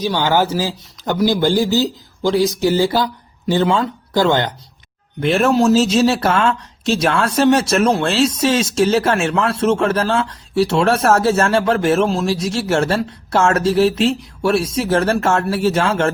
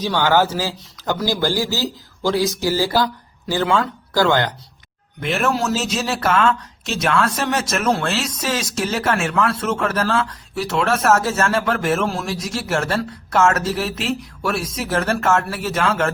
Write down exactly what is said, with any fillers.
जी महाराज ने अपनी बलि दी और इस किले का निर्माण करवाया। भैरव मुनि जी ने कहा कि जहाँ से मैं चलूं वहीं से इस किले का निर्माण शुरू कर देना। ये थोड़ा सा आगे जाने पर भैरव मुनि जी की गर्दन काट दी गई थी और इसी गर्दन काटने की जहाँ गर्दन